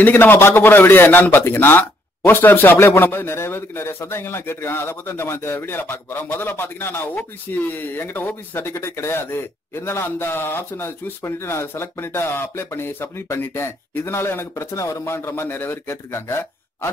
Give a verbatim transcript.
இன்னைக்கு நம்ம பார்க்க போற வீடியோ என்னன்னு பாத்தீங்கன்னா, போஸ்ட் ஆஃபீஸ் அப்ளை பண்ணும்போது நிறைய பேருக்கு நிறைய சந்தேகங்கள்லாம் கேட்டிருக்காங்க. அதை பத்தி நம்ம இந்த வீடியோல பார்க்க போறோம். முதல்ல பாத்தீங்கன்னா, நான் ஓபிசி என்கிட்ட ஓபிசி சர்டிபிகேட்டே கிடையாது, இருந்தாலும் அந்த ஆப்ஷனை சூஸ் பண்ணிட்டு நான் செலக்ட் பண்ணிட்டு அப்ளை பண்ணி சப்மிட் பண்ணிட்டேன், இதனால எனக்கு பிரச்சனை வருமான்ற மாதிரி நிறைய பேர் கேட்டிருக்காங்க.